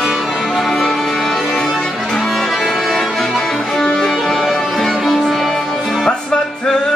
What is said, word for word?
(no speech)